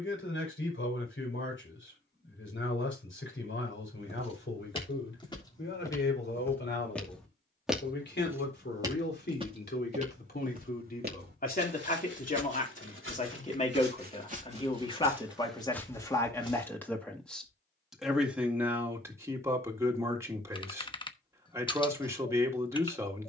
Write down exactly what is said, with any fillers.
We get to the next depot in a few marches. It is now less than sixty miles and we have a full week's food. We ought to be able to open out a little. But we can't look for a real feed until we get to the Pony Food Depot. I send the packet to General Acton because I think it may go quicker, and he will be flattered by presenting the flag and letter to the Prince. Everything now to keep up a good marching pace. I trust we shall be able to do so and